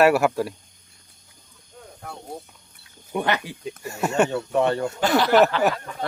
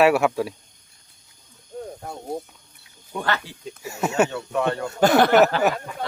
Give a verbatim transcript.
ได้ก็ครับตัวนี้เก้าหกว้ายยกต่อยก